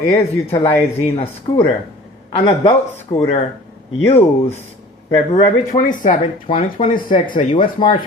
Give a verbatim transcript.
is utilizing a scooter, an adult scooter used February twenty-seventh, twenty twenty-six, a U S Marshal